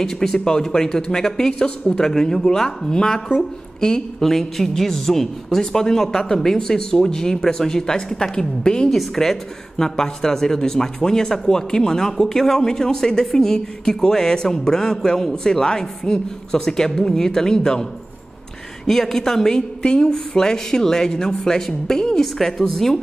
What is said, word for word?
Lente principal de quarenta e oito megapixels, ultra grande angular, macro e lente de zoom. Vocês podem notar também um sensor de impressões digitais que está aqui bem discreto na parte traseira do smartphone. E essa cor aqui, mano, é uma cor que eu realmente não sei definir. Que cor é essa? É um branco? É um, sei lá, enfim. Só sei que é bonita, lindão. E aqui também tem um flash L E D, né? Um flash bem discretozinho.